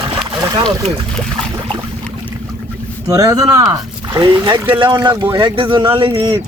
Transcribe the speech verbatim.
তোরা আছে না এই হেক দিলে অন্য হেক দিছো নালে হিট